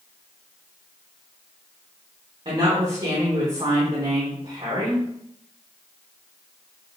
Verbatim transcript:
And notwithstanding you had signed the name Perry?